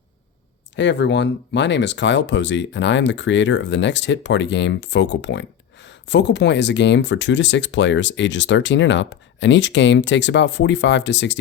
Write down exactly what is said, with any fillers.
Hey everyone, my name is Kyle Posey, and I am the creator of the next hit party game, Focal Point. Focal Point is a game for two to six players, ages thirteen and up, and each game takes about forty-five to sixty